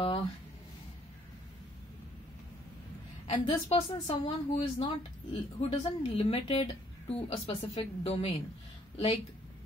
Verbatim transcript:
Uh, and this person is someone who is not, who doesn't limited to a specific domain. Like